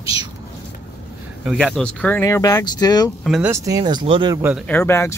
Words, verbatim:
And we got those curtain airbags too. I mean, this thing is loaded with airbags